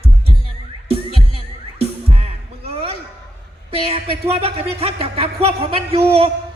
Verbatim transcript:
มึงเอ้ยแปลไปทั่วบ้างกันไม่ครับจับกรรมควบของมันอยู่